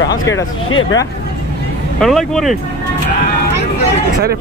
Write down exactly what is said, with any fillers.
I'm scared as shit, bruh. I don't like water. Excited